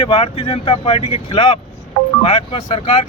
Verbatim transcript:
Bharatiya Janata party के खिलाफ भाजपा सरकार